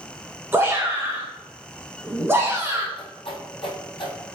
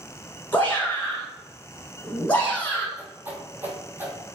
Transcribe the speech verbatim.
(no speech)